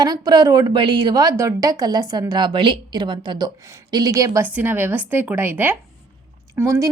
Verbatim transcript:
Kanakapura road ಬಳಿ ಇರುವ ದೊಡ್ಡ ಕಲ್ಲಸಂದ್ರ ಬಳಿ ಇರುವಂಥದ್ದು. ಇಲ್ಲಿಗೆ ಬಸ್ಸಿನ ವ್ಯವಸ್ಥೆ ಕೂಡ ಇದೆ. ಮುಂದಿನ